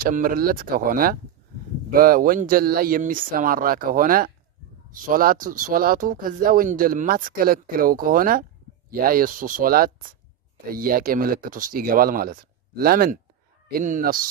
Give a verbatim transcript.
ጨምርለት ከሆነ በወንጀል ላይ የሚሰማራ ከሆነ ሶላቱ ሶላቱ ከዛ ወንጀል ማትከለክለው ከሆነ ያ የሱ ሶላት ጥያቄ ምልክት ውስጥ ይገባል ማለት ነው። ለምን? ኢነ